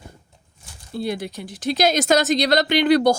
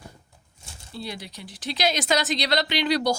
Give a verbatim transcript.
ये देखें जी, ठीक है। इस तरह से ये वाला प्रिंट भी बहुत